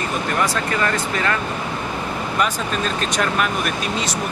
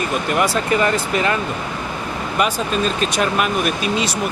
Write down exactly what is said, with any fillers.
Te vas a quedar esperando. Vas a tener que echar mano de ti mismo.